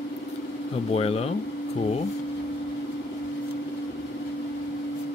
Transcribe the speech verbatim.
Abuelo, cool.